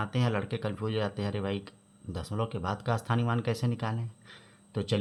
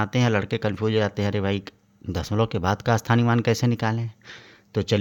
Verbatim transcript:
आते हैं, लड़के कन्फ्यूज हो जाते हैं, अरे भाई दशमलव के बाद का स्थानीय मान कैसे निकालें। तो चलिए